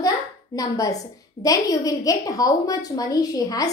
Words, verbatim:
the numbers. Then you will get how much money she has